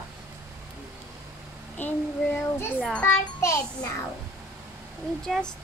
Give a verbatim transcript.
in Roblox. Just started now. We just